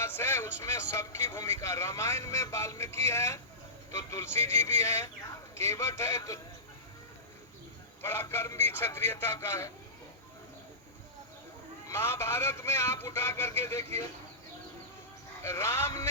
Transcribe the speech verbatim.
है उसमें सबकी भूमिका। रामायण में वाल्मीकि है तो तुलसी जी भी है, केवट है तो पराक्रम भी क्षत्रियता का है। महाभारत में आप उठा करके देखिए, राम ने